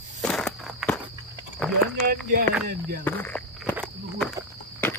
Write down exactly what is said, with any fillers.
Jangan, jangan, jangan.